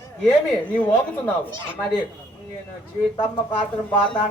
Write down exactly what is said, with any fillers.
ఏమి నీవు ఓపుతున్నావు? మరి నేను జీవితమ్మ పాత్ర బాధ